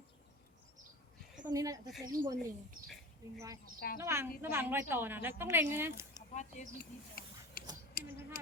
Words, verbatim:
ตรงนี้เราจะใช้ข้างบนอยู่ระหว่างระหว่างรอยต่อนะแล้วต้องเล็งนะ